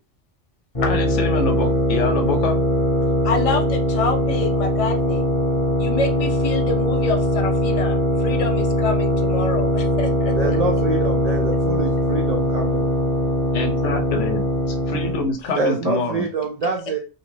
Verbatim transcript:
I love the topic, McCartney. You make me feel the movie of Sarafina. Freedom is coming tomorrow. There's no freedom. There's a foolish freedom coming. Exactly. Freedom is coming There's tomorrow. There's no freedom. That's it.